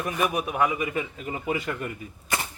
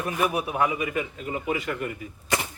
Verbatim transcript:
এখন দেবো তো ভালো করে এগুলো পরিষ্কার করে দিই।